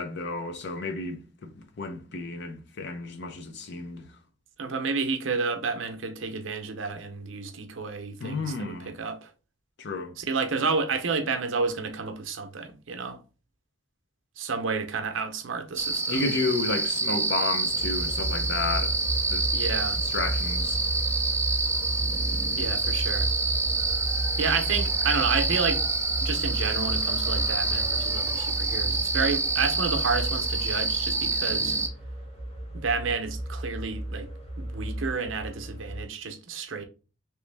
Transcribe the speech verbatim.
though, so maybe it wouldn't be an advantage as much as it seemed. But maybe he could, uh, Batman could take advantage of that and use decoy things mm. that would pick up. True. See, like, there's always, I feel like Batman's always going to come up with something, you know? Some way to kind of outsmart the system. He could do, like, smoke bombs, too, and stuff like that. There's yeah. distractions. Yeah, for sure. Yeah, I think, I don't know, I feel like, just in general, when it comes to, like, Batman versus other superheroes, it's very, that's one of the hardest ones to judge, just because Batman is clearly, like, weaker and at a disadvantage, just straight